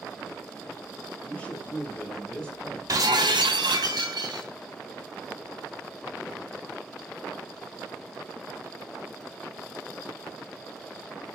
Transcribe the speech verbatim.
We should prove that on this point.